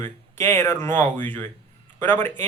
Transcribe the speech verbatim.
ક્યાંય એરર ન આવવી જોઈએ, બરાબર.